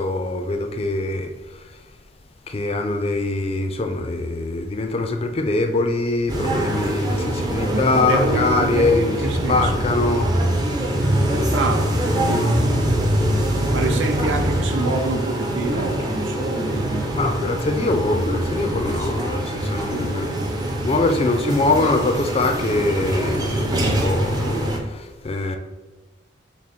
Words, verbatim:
Vedo che, che hanno dei, insomma, eh, diventano sempre più deboli, problemi di sensibilità, carie, si spaccano. Ah. Ma le senti anche che si muovono un pochettino? Ah, grazie a Dio, grazie a Dio quello no. Muoversi non si muovono, il fatto sta che